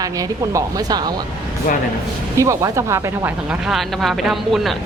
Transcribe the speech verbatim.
ไงที่คุณบอกเมื่อเช้าอ่ะว่าอะไรนะที่บอกว่าจะพาไปถวายสังฆทานจะพาไปทำบุญอ่ะ